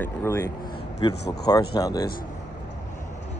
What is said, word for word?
Really beautiful cars nowadays.